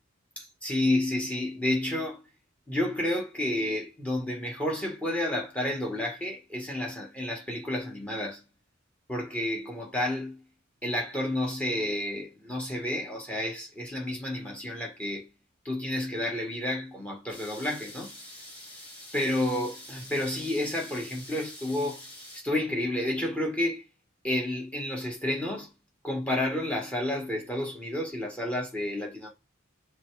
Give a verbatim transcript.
Sí, sí, sí. De hecho, yo creo que donde mejor se puede adaptar el doblaje es en las, en las películas animadas. Porque como tal, el actor no se, no se ve, o sea, es, es la misma animación la que tú tienes que darle vida como actor de doblaje, ¿no? Pero, pero sí, esa, por ejemplo, estuvo, estuvo increíble. De hecho, creo que en, en los estrenos compararon las salas de Estados Unidos y las salas de Latinoamérica.